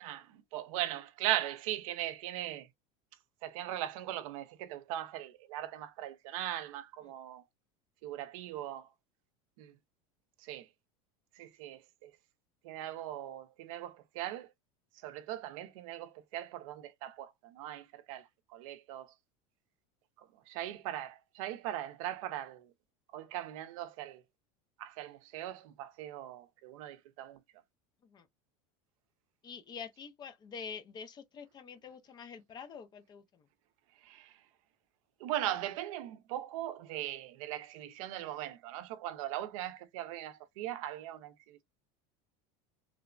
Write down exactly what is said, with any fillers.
Ah, pues bueno, claro, y sí, tiene, tiene, o sea, tiene relación con lo que me decís que te gusta más el, el arte más tradicional, más como figurativo. Mm, sí, sí, sí, es, es, tiene algo, tiene algo especial, sobre todo también tiene algo especial por donde está puesto, ¿no? Ahí cerca de los Recoletos, es como ya ir para, ya ir para entrar para el, hoy caminando hacia el, hacia el museo es un paseo que uno disfruta mucho. Ujú. ¿Y, y a ti cua- de, de esos tres también te gusta más el Prado o cuál te gusta más? Bueno, depende un poco de, de la exhibición del momento, ¿no? Yo cuando la última vez que fui a Reina Sofía había una exhibición